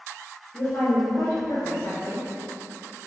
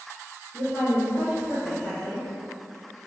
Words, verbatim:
Lupa-lupa juga tertarik.